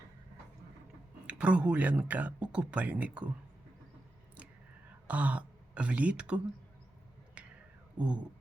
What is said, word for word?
прогулянка у купальнику, а влітку у